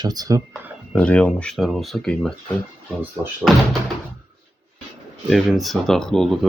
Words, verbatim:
çıxıb, real müştəri olsa qiymətdə razılaşdırılır. Evin içinə daxil olduq.